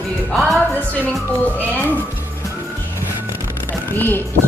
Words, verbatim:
View of the swimming pool and the beach.